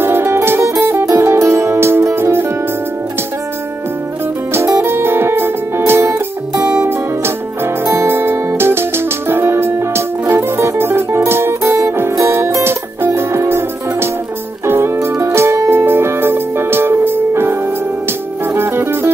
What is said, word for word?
(no speech)